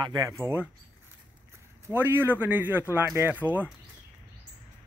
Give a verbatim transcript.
Like that for? What are you looking at each other like that for?